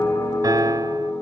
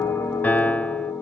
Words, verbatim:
(no speech)